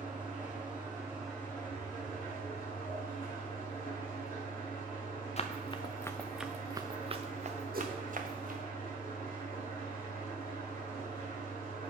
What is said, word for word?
(no speech)